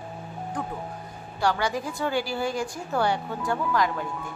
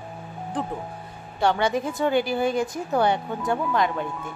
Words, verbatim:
দুটো। তো আমরা দেখেছো রেডি হয়ে গেছি, তো এখন যাব মার বাড়িতে।